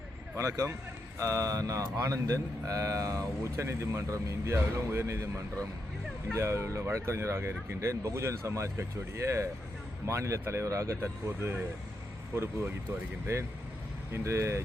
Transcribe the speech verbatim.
வணக்கம். நான் ஆனந்தன். உச்சநீதிமன்றம் இந்தியாவிலும் உயர்நீதிமன்றம் இந்தியாவில் உள்ள வழக்கறிஞராக இருக்கின்றேன். பகுஜன் சமாஜ் கட்சியுடைய மாநில தலைவராக தற்போது பொறுப்பு வகித்து வருகின்றேன். இன்று